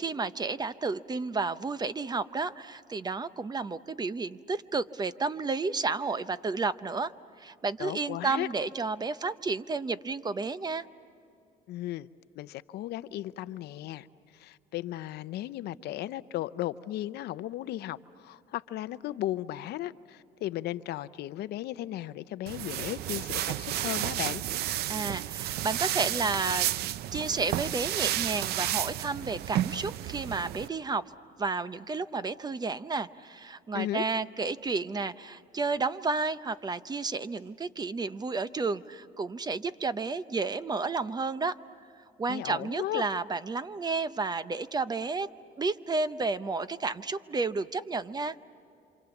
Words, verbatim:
Khi mà trẻ đã tự tin và vui vẻ đi học đó, thì đó cũng là một cái biểu hiện tích cực về tâm lý, xã hội và tự lập nữa. Bạn cứ Tốt yên quá. tâm để cho bé phát triển theo nhịp riêng của bé nha. Ừm, mình sẽ cố gắng yên tâm nè. Vậy mà nếu như mà trẻ nó trồ đột nhiên nó không có muốn đi học, hoặc là nó cứ buồn bã đó, thì mình nên trò chuyện với bé như thế nào để cho bé dễ chia sẻ cảm xúc hơn hả bạn? À, bạn có thể là chia sẻ với bé nhẹ nhàng và hỏi thăm về cảm xúc khi mà bé đi học vào những cái lúc mà bé thư giãn nè. Ngoài Ừm hứm, ra, kể chuyện nè, chơi đóng vai hoặc là chia sẻ những cái kỷ niệm vui ở trường cũng sẽ giúp cho bé dễ mở lòng hơn đó. Quan nghe trọng ổn nhất á. là bạn lắng nghe và để cho bé biết thêm về mọi cái cảm xúc đều được chấp nhận nha.